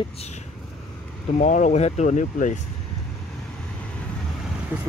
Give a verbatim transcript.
Tomorrow we head to a new place.